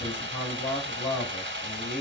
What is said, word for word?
is a polyglot lava, and we